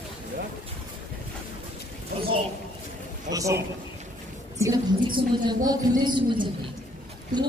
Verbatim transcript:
지금 박익수 부장과 교대수 부장님